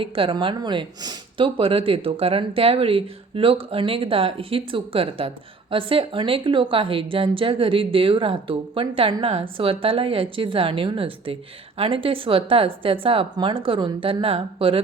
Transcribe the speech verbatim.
कर्मांमुळे तो परत येतो, कारण त्यावेळी लोक अनेकदा ही चूक करतात. असे अनेक लोक आहेत ज्यांच्या घरी देव राहतो, पण त्यांना स्वतःला याची जाणीव नसते आणि ते स्वतःच त्याचा अपमान करून त्यांना परत